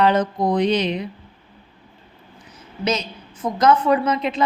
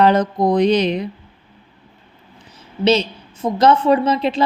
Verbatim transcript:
બાળકોએ બે ફુગ્ગા ફોડમાં કેટલા